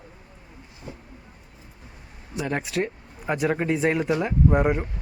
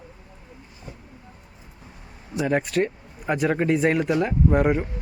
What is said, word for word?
next Ajrakh ഡിസൈനിൽ തന്നെ വേറൊരു